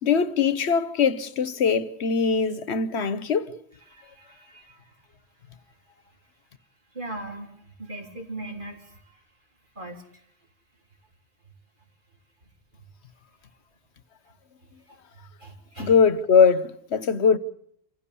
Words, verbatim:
Do you teach your kids to say please and thank you? Yeah, basic manners first. Good, good. That's a good.